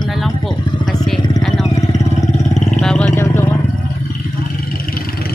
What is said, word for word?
na lang po kasi ano, bawal daw doon.